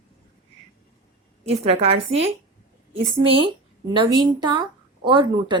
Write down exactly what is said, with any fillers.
इस प्रकार से इसमें नवीनता और नूतन